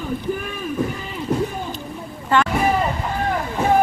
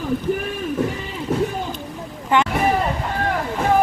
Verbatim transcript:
다